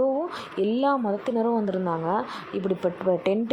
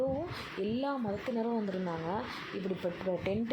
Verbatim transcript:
எல்லா மதத்தினரும் வந்திருந்தாங்க. இப்படி டென்ட்